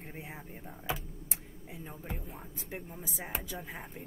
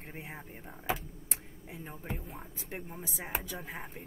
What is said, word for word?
going to be happy about it. And nobody wants Big Mama Sag unhappy.